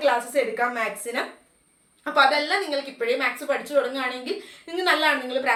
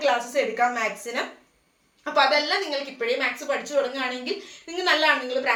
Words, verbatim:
Classes എടുക്കാം മാത്സിന്. അപ്പോൾ അതെല്ലാം നിങ്ങൾക്ക് ഇപ്പോഴേ മാത്സ് പഠിച്ചു തുടങ്ങുകയാണെങ്കിൽ നിങ്ങൾ നല്ലതാണ്. നിങ്ങൾ